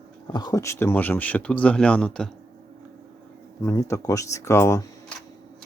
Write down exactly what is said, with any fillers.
А хочете, можемо ще тут заглянути. Мені також цікаво.